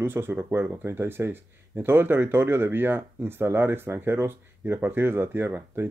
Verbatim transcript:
incluso su recuerdo. treinta y seis. En todo el territorio debía instalar extranjeros y repartirles la tierra.